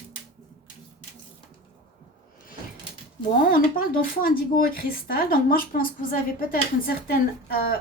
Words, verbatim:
Bon, on nous parle d'enfants indigo et cristal. Donc, moi, je pense que vous avez peut-être une certaine euh,